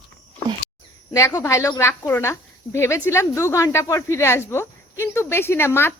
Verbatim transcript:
দেখো ভাই লোক রাগ করো না, ভেবেছিলাম দু ঘন্টা পর ফিরে আসবো, কিন্তু বেশি না, মাত্র